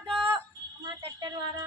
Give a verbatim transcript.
तो ट्रैक्टर वाला